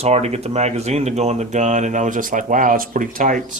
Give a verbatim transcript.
hard to get the magazine to go in the gun, and I was just like, wow, it's pretty tight.